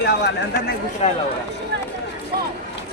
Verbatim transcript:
अंदर नहीं घुस रहा है।